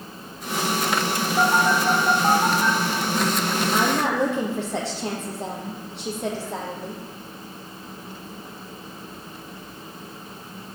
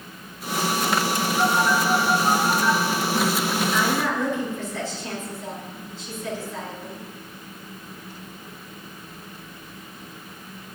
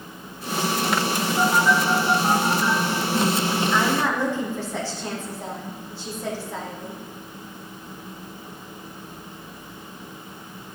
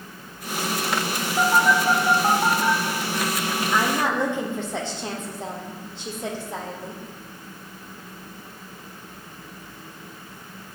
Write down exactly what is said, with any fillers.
I'm not looking for such chances, Ellen, she said decidedly.